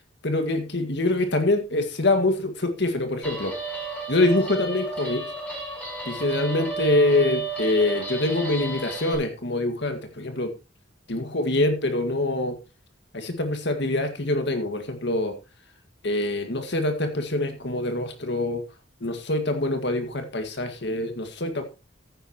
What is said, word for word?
pero que, que yo creo que también eh, será muy fru- fructífero. Por ejemplo, yo dibujo también cómics y generalmente eh, yo tengo mis limitaciones como dibujante. Por ejemplo, dibujo bien, pero no... Hay ciertas versatilidades que yo no tengo. Por ejemplo, eh, no sé tantas expresiones como de rostro, no soy tan bueno para dibujar paisajes, no soy tan